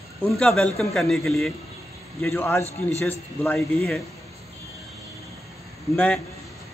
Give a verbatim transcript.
उनका वेलकम करने के लिए ये जो आज की निशस्त बुलाई गई है, मैं